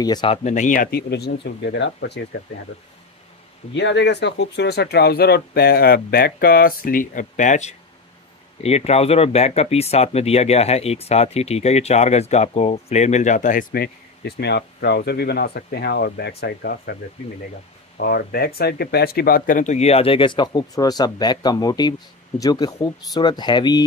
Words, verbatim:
ये साथ में नहीं आती ओरिजिनल सूट भी अगर आप परचेज करते हैं तो। ये आ जाएगा इसका खूबसूरत सा ट्राउज़र और बैक का पैच। ये ट्राउज़र और बैक का पीस साथ में दिया गया है एक साथ ही, ठीक है। ये चार गज का आपको फ्लेयर मिल जाता है इसमें, इसमें आप ट्राउज़र भी बना सकते हैं और बैक साइड का फैब्रिक भी मिलेगा। और बैक साइड के पैच की बात करें तो ये आ जाएगा इसका खूबसूरत सा बैक का मोटिव, जो कि खूबसूरत हैवी